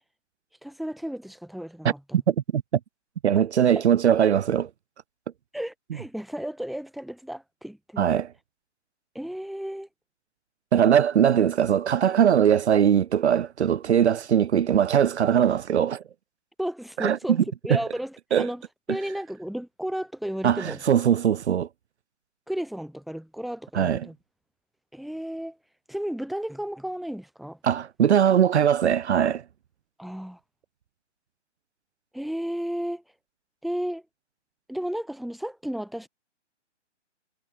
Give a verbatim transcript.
ひたすらキャベツしか食べてなかった。いや、めっちゃね、気持ち分かりますよ。野菜はとりあえずキャベツだって言って。はい。ええ。だから、ななんていうんですか、そのカタカナの野菜とかちょっと手出しにくいって、まあ、キャベツカタカナなんすけど。そうですね、そうです。いや、分かります。あの、急になんかこうルッコラとか言われてあ、もそうそうそうそう。クレソンとかルッコラとか言われても、はい。ええ、ちなみに豚肉あんま買わないんですか？あ、豚も買いますね、はい。ああ。へえ。で、でもなんかそのさっきの私